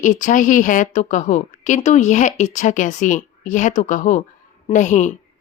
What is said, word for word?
इच्छा ही है तो कहो, किंतु यह इच्छा कैसी, यह तो कहो। नहीं,